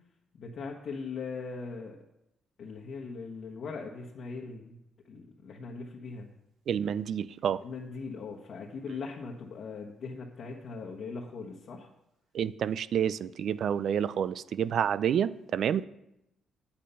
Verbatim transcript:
بتاعت ال- اللي هي ال- ال- الورقة دي اسمها ايه، ال- اللي احنا هنلف بيها. المنديل، اه. المنديل، اه. فاجيب اللحمة تبقى الدهنة بتاعتها قليلة خالص، صح؟ انت مش لازم تجيبها قليلة خالص، تجيبها عادية تمام.